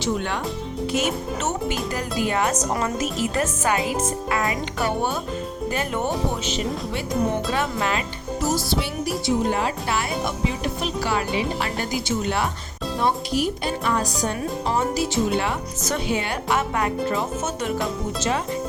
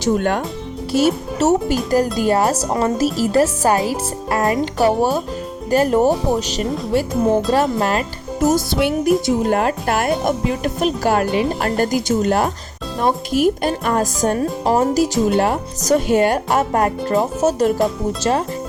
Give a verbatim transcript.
chula. Keep two pital diyas on the either sides and cover their lower portion with mogra mat. To swing the chula, tie a beautiful garland under the chula. Now keep an asan on the chula. So here our backdrop for Durga Puja.